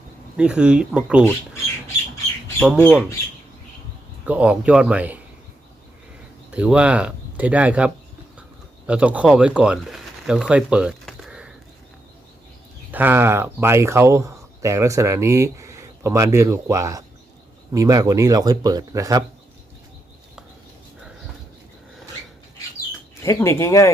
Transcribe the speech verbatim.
นี่คือมะกรูดมะม่วงก็ออกยอดใหม่ถือว่าใช้ได้ครับเราต้องครอบไว้ก่อนแล้วค่อยเปิดถ้าใบเขาแตกลักษณะนี้ประมาณเดือนกว่ามีมากกว่านี้เราค่อยเปิดนะครับเทคนิคง่ายๆ